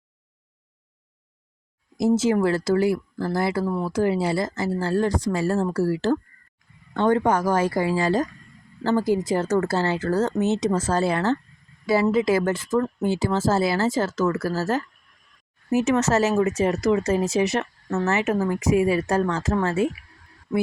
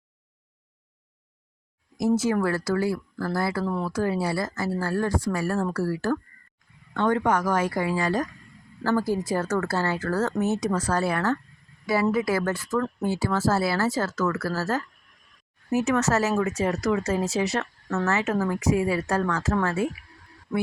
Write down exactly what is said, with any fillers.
ഇഞ്ചിയും വെളുത്തുള്ളിയും നന്നായിട്ടൊന്ന് മൂത്ത് കഴിഞ്ഞാൽ അതിന് നല്ലൊരു സ്മെല്ല് നമുക്ക് കിട്ടും. ആ ഒരു പാകമായി കഴിഞ്ഞാൽ നമുക്കിനി ചേർത്ത് കൊടുക്കാനായിട്ടുള്ളത് മീറ്റ് മസാലയാണ്. രണ്ട് ടേബിൾ സ്പൂൺ മീറ്റ് മസാലയാണ് ചേർത്ത് കൊടുക്കുന്നത്. മീറ്റ് മസാലയും കൂടി ചേർത്ത് കൊടുത്തതിന് ശേഷം നന്നായിട്ടൊന്ന് മിക്സ് ചെയ്തെടുത്താൽ മാത്രം മതി.